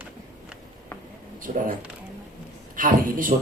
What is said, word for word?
Saudara, hari ini saudara